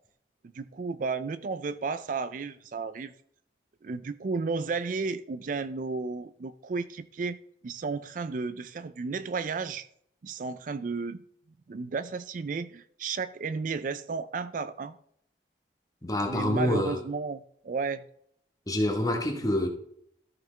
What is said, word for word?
Du coup, bah, ne t'en veux pas, ça arrive, ça arrive. Euh, Du coup, nos alliés ou bien nos, nos coéquipiers, ils sont en train de, de faire du nettoyage. Ils sont en train de, d'assassiner chaque ennemi restant un par un. Bah Et apparemment, euh, malheureusement, ouais, j'ai remarqué que